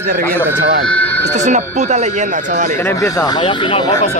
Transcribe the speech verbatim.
Se revienta, chaval. Esto es una puta leyenda, chavales. ¿Quién empieza? Vaya final, guapo.